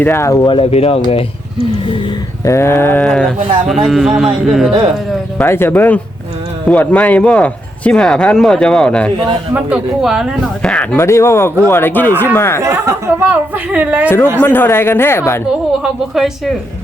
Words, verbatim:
ที่ด่าหัวเลยพี่น้องเลยเออไปเฉเบิ้งปวดไหมบ่ชิมหาพันบ่จะเว้าน่ะมันก็กลัวแน่นอนห่านบ่ได้ว่าว่ากลัวได้กินนี่ชิมหาแล้วก็เว้าไปแล้วสรุปมันเท่าใดกันแท้บัดโอ้โหเฮาบ่เคยชื่อ